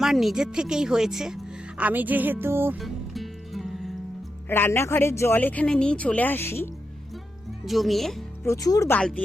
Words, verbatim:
আমার নিজের থেকেই হয়েছে। আমি যেহেতু রান্নাঘরের জল এখানে নিয়ে চলে আসি জমিয়ে, প্রচুর বালতি